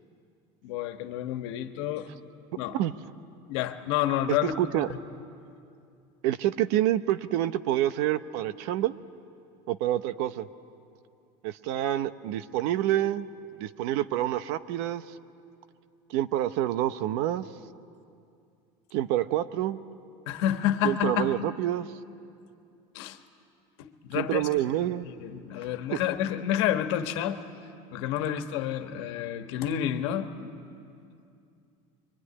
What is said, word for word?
Voy, que no ven un videito. No, ya, no, no, Es que realmente. escucha, el chat que tienen prácticamente podría ser para chamba o para otra cosa. Están disponible, disponible para unas rápidas, quién para hacer dos o más, quién para cuatro, quién para varias rápidas, quién para Rápido. nueve y media. A ver, deja, deja, déjame meter el chat, porque no lo he visto. A ver, eh, que miren, ¿no?